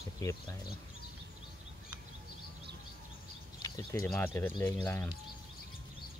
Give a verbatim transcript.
จะเก็บไปแล้วที่จะมาจะเป็นเลงล่าง